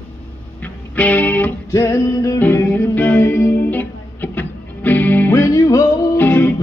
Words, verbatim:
Tender is your night when you hold your